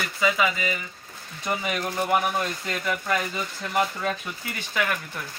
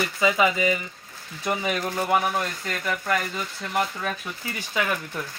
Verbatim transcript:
চাই তাদের জন্য এগুলো বানানো হয়েছে। এটার প্রাইস হচ্ছে মাত্র একশো তিরিশ টাকার ভিতরে।